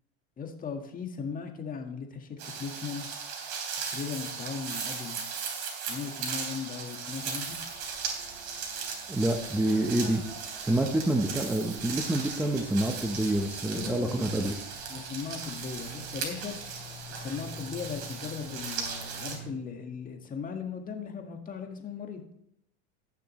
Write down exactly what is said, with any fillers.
يا اسطى في سماعة كده عملتها شركة لوكمان، تقريبا بالتعاون مع أبل. عملوا سماعة جامدة أوي، سمعت عنها؟ لا دي ايه دي؟ سماعة ليسمان بتعمل ليسمان دي بتعمل سماعات طبية، بس ايه علاقتها بأبل؟ هي سماعة طبية، بص يا باشا، السماعة الطبية بقت مجرد ال- عارف ال- ال- السماعة اللي من قدام اللي احنا بنحطها على جسم المريض.